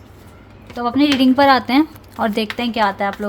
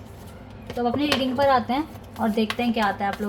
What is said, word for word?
तो अब अपनी रीडिंग पर आते हैं और देखते हैं क्या आता है आप लोग